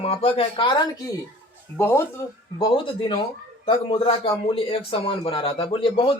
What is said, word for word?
मापक है। कारण कि बहुत बहुत दिनों तक मुद्रा का मूल्य एक समान बना रहा था। बोलिए बहुत